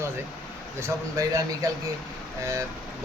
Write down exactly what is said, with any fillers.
মাঝে যে স্বপন ভাইরা আমি কালকে